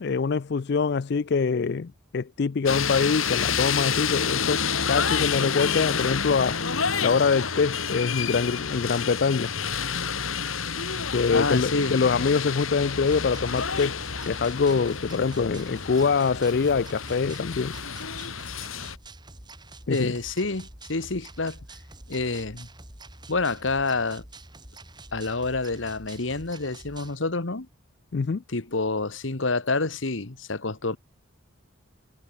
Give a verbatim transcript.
eh, una infusión así que, que es típica de un país, que la toman así, que eso casi que me recuerda, por ejemplo, a la hora del té en Gran, en Gran Bretaña. Que, ah, que, sí. que los amigos se juntan entre ellos para tomar té, que es algo que, por ejemplo, en, en Cuba sería el café también. Eh, sí, sí, sí, claro. Eh, bueno, acá a la hora de la merienda, le decimos nosotros, ¿no? Uh-huh. Tipo cinco de la tarde, sí, se acostumbra